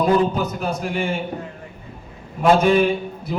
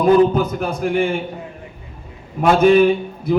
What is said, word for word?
समोर उपस्थित असलेले माझे